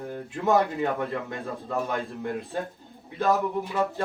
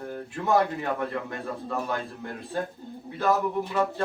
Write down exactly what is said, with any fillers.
Cuma günü yapacağım mezatı da Allah izin verirse. Bir daha bu, bu Murat